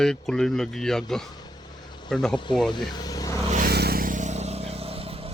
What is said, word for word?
ਇਹ ਕੁੱਲੇ ਨੂੰ ਲੱਗੀ ਅੱਗ ਪਿੰਡ ਹੱਪੋਵਾਲ ਜੀ।